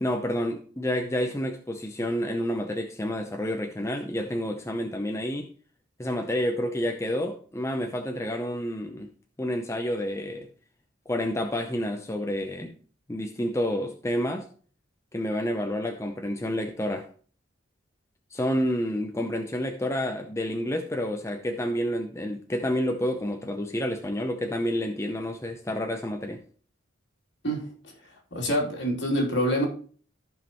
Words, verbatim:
No, perdón, ya, ya hice una exposición en una materia que se llama Desarrollo Regional, ya tengo examen también ahí. Esa materia yo creo que ya quedó. Ma, me falta entregar un, un ensayo de cuarenta páginas sobre distintos temas que me van a evaluar la comprensión lectora. Son comprensión lectora del inglés, pero o sea, ¿qué también lo, en- el- qué también lo puedo como traducir al español o qué también le entiendo? No sé, está rara esa materia. Mm. O sea, entonces el problema